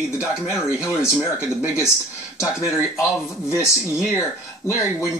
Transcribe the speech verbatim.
The documentary, Hillary is America, the biggest documentary of this year. Larry, when